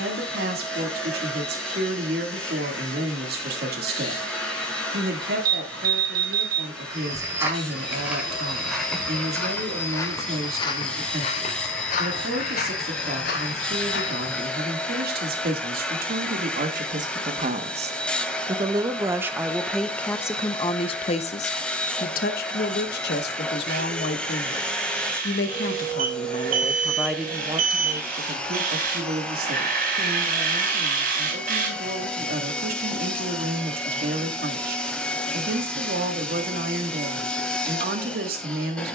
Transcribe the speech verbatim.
never passed Bork's feature hits here the year before in readiness for such a step. He had kept that clerical uniform of his by him all that time, and was ready at a moment's notice to leave the country. At a quarter to six o'clock, Monsieur Vivaldi, having finished his business, returned to the Archiepiscopal Palace. With a little brush, I will paint capsicum on these places. He touched Mildred's chest with his long white finger. You may count upon me, my lord, provided you want to make a complete upheaval of the city. He made by no means, and opening the door with the other, pushed him into a room which was barely furnished. Against the wall there was an iron door, and onto this the man was